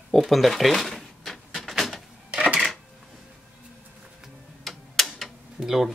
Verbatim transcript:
Open the tray. Load